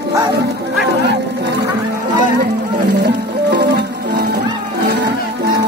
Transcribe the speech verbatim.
(no speech)